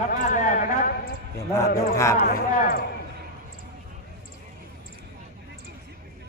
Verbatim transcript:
เดี๋ยวภาพเดี๋ยวภาพเลย